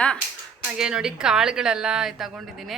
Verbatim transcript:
ಹಾಗೆ ನೋಡಿ ಕಾಳುಗಳೆಲ್ಲ ತಗೊಂಡಿದ್ದೀನಿ.